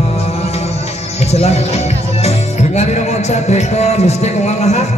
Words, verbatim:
Dengan ini Direktur Miskin Uang Lahak